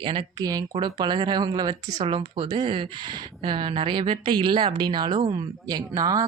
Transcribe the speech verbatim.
எனக்கு என் கூட பழகிறவங்கள வச்சு சொல்லும் போது நிறைய பேர்கிட்ட இல்லை அப்படின்னாலும் என் நான்